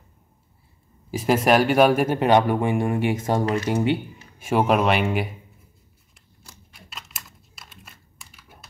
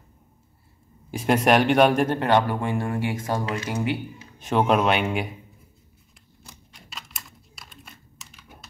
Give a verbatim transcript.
इसमें सेल भी डाल देते हैं, फिर आप लोगों को इन दोनों की एक साथ वर्किंग भी शो करवाएंगे।